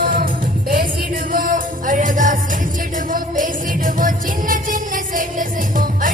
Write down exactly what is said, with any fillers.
பேசிடுவோம், அழகா சிரிச்சிடுவோம், பேசிடுவோம், சின்ன சின்ன சேட்டை செய்வோம்.